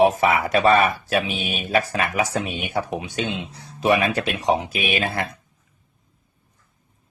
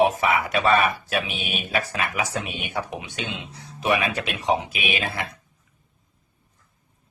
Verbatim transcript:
ฝาแต่ว่าจะมีลักษณะรัศมีครับผมซึ่งตัวนั้นจะเป็นของเก๊นะฮะ